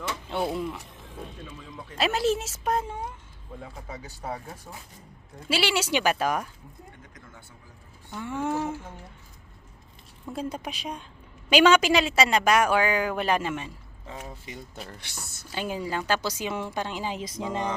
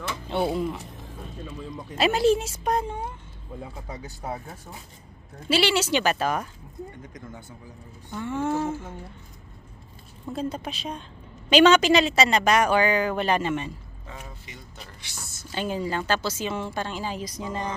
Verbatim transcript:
No? Oo nga. Tingnan mo yung makina. Ay, malinis pa, no? Walang katagas-tagas, oh. Nilinis nyo ba to? Hindi, pinunasan ko lang. Ah. Lang yan. Maganda pa siya. May mga pinalitan na ba or wala naman? Uh, filters. Ayun lang. Tapos yung parang inayos nyo na